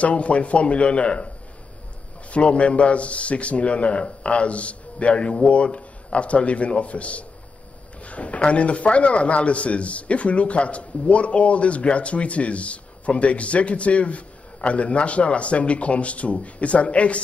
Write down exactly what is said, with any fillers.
seven point four million naira. Floor members, six million naira as their reward after leaving office. And in the final analysis, if we look at what all these gratuities from the executive and the National Assembly comes to, it's an excellent